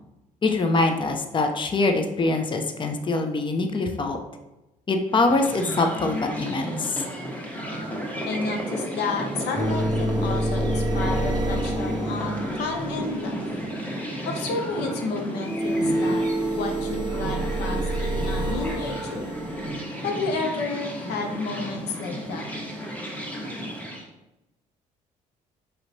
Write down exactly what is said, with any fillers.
It reminds us that shared experiences can still be uniquely felt. It powers is subtle but immense. I noticed that sunlight can also inspire reflection on time and life. Observing its movement feels like watching life pass in a miniature. Have you ever had moments like that?